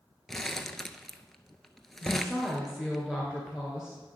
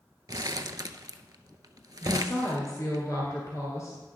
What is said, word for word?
Besides, the old doctor paused.